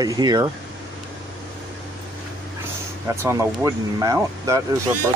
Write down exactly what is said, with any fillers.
Right here. That's on the wooden mount. That is a